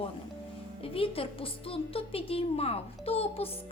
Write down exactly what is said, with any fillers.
Вітер пустун то підіймав, то опускав.